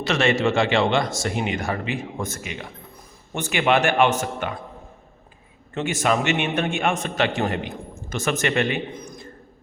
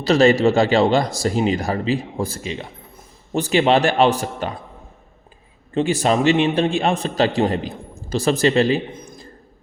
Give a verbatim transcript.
उत्तरदायित्व का क्या होगा, सही निर्धारण भी हो सकेगा। उसके बाद है आवश्यकता, क्योंकि सामग्री नियंत्रण की आवश्यकता क्यों है भी, तो सबसे पहले